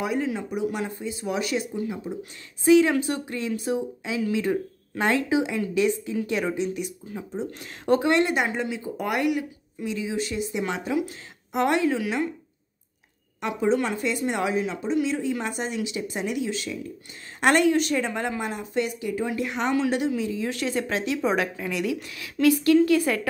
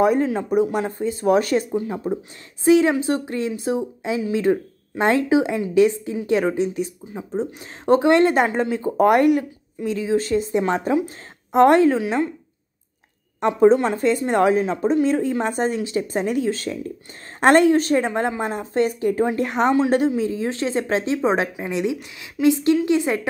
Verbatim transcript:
Oil ఉన్నప్పుడు మన face wash చేసుకుంటున్నప్పుడు సీరమ్స్, క్రీమ్స్ అండ్ మీరు night and day skin care routine తీసుకున్నప్పుడు ఒకవేళ దాంట్లో మీకు ఆయిల్ మీరు యూజ్ చేస్తే మాత్రం ఆయిల్ ఉన్న అప్పుడు మన ఫేస్ మీద ఆయిల్ ఉన్నప్పుడు మీరు ఈ మసాజింగ్ స్టెప్స్ అనేది యూజ్ చేయండి. అలా యూజ్ చేయడం వల్ల మన ఫేస్కి ఎటువంటి హామ్ ఉండదు. మీరు యూజ్ చేసే ప్రతి ప్రోడక్ట్ అనేది మీ స్కిన్కి సెట్